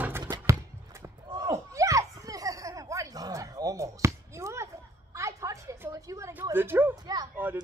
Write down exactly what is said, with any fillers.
Oh. Yes! Why did you? Uh, almost. You would. I touched it, so if you let it go. Did you? Yeah. Oh, I didn't.